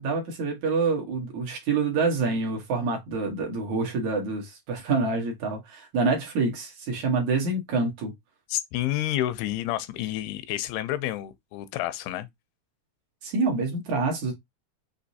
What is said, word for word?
Dá pra perceber pelo o, o estilo do desenho, o formato do, do, do rosto da- dos personagens e tal. Da Netflix. Se chama Desencanto. Sim, eu vi. Nossa, e esse lembra bem o, o traço, né? Sim, é o mesmo traço.